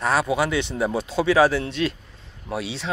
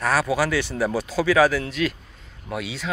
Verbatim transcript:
다 보관되어 있습니다. 뭐 톱이라든지 뭐 이상한